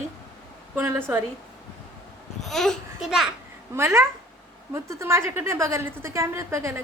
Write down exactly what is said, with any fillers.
कोणाला सॉरी? मला? मग तू तर माझ्याकडे बघायला, तू तर कॅमेऱ्यात बघायला